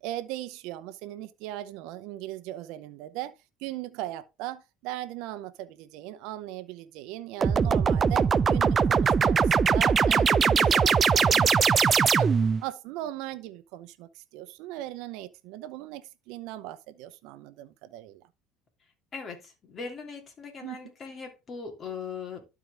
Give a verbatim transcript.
Eee, değişiyor ama senin ihtiyacın olan İngilizce özelinde de günlük hayatta derdini anlatabileceğin, anlayabileceğin, yani normalde günlük aslında onlar gibi konuşmak istiyorsun ve verilen eğitimde de bunun eksikliğinden bahsediyorsun anladığım kadarıyla. Evet, verilen eğitimde Hı hı. genellikle hep bu, ııı